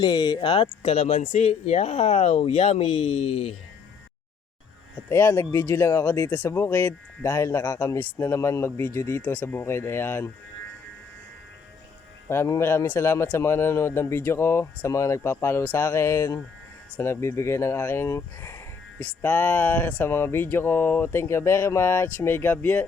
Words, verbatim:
at kalamansi. Yaw, yummy. At ayan, nag-video lang ako dito sa bukid dahil nakakamiss na naman mag-video dito sa bukid. Ayan. Maraming maraming salamat sa mga nanonood ng video ko, sa mga nagpa-follow sa akin, sa nagbibigay ng aking star sa mga video ko. Thank you very much. May God,